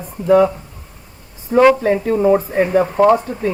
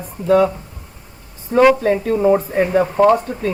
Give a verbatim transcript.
the slow plaintive notes and the fast